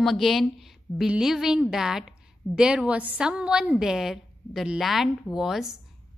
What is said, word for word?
Again, believing that there was someone there, the land was